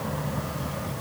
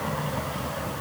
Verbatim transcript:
(no speech)